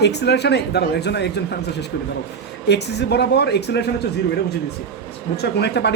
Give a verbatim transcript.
এক্সেলারেশনে দাঁড়াও একজন একজন আনসার শেষ করে দাঁড়াও এক্সিস বরাবর এক্সেলারেশন হচ্ছে জিরো, এটা বুঝে দিচ্ছি বুঝছো। কোনো একটা